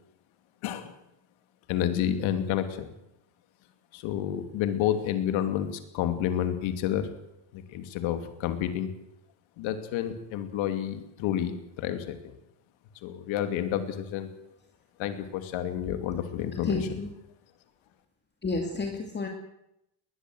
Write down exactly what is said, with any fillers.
energy and connection. So when both environments complement each other, like instead of competing, that's when employee truly thrives, I think. So we are at the end of the session. Thank you for sharing your wonderful information. Okay. Yes, thank you for